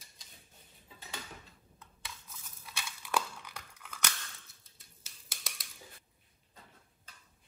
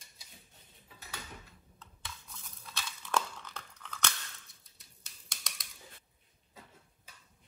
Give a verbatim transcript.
(no speech)